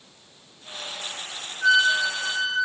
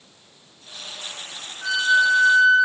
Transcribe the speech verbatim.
(no speech)